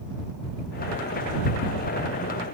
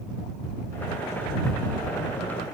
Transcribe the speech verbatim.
(no speech)